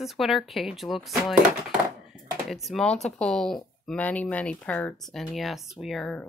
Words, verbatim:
This is what our cage looks like. It's multiple, many, many parts. And yes, we are